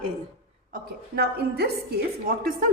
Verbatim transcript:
L. Okay, now in this case, what is the